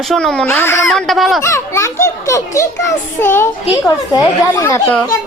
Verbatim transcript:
শোনো মনে আমাদের মনটা ভালো কি করছে কি করছে জানি না তো।